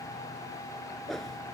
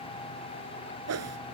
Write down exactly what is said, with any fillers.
(no speech)